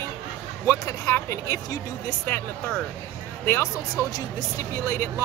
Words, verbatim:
what could happen if you do this, that, and the third. They also told you the stipulated law.